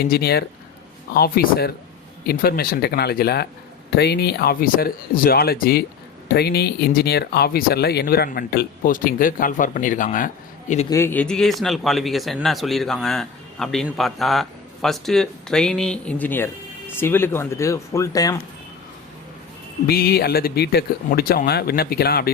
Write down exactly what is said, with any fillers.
Engineer officer information டெக்னாலஜியில், trainee officer zoology, trainee engineer ஆஃபீஸரில் environmental போஸ்டிங்க்கு call for பண்ணியிருக்காங்க. இதுக்கு educational qualification என்ன சொல்லியிருக்காங்க அப்படின்னு பார்த்தா, ஃபஸ்ட்டு ட்ரெயினி இன்ஜினியர் சிவிலுக்கு வந்துட்டு ஃபுல் டைம் பிஇ அல்லது பிடெக் முடித்தவங்க விண்ணப்பிக்கலாம் அப்படின்னு